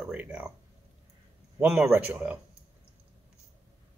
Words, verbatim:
right now. One more retro hill.